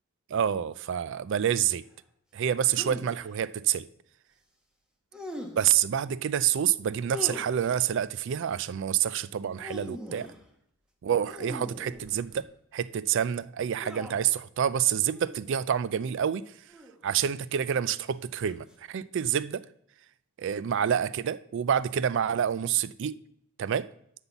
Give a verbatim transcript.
اه فبلاش زيت، هي بس شويه مم. ملح وهي بتتسلق. مم. بس بعد كده الصوص بجيب نفس الحله اللي انا سلقت فيها عشان ما اوسخش طبعا حلل وبتاع، واروح ايه حاطط حته زبده حته سمنه اي حاجه انت عايز تحطها، بس الزبده بتديها طعم جميل قوي، عشان انت كده كده مش هتحط كريمه، حته زبده، آه، معلقه كده، وبعد كده معلقه ونص دقيق. تمام.